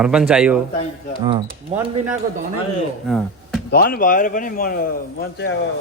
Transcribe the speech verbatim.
धन पनि चाहियो मन बिनाको धन धन भएर पनि मन मन चाहिँ अब